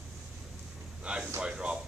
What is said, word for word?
I should probably drop